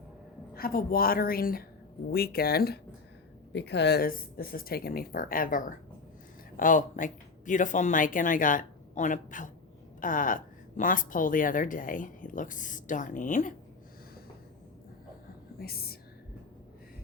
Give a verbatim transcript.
have a watering weekend because this has taken me forever. Oh, my beautiful Mike and I got on a uh, moss pole the other day. He looks stunning. Nice.